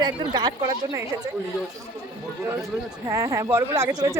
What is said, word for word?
একজন গার্ড করার জন্য এসেছে। হ্যাঁ হ্যাঁ বড়গুলো আগে চলেছে,